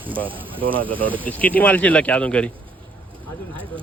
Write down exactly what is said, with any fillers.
बरं दोन हजार अडतीस. किती माल शिल्लक आहे अजून घरी? अजून आहे दोन